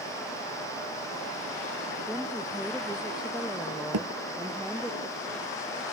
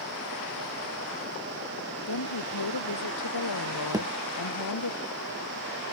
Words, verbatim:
Then he paid a visit to the lion and handed it